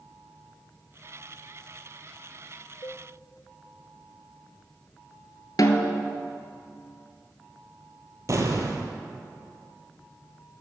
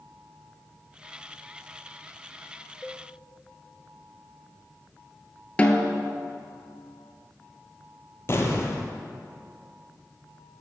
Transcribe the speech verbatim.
(no speech)